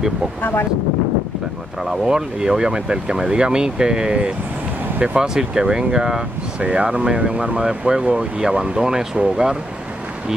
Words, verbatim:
bien poco. Ah, vale. O sea, nuestra labor, y obviamente el que me diga a mí que, que es fácil que venga, se arme de un arma de fuego y abandone su hogar